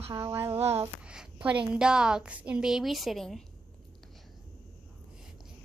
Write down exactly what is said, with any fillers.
how I love putting dogs in babysitting.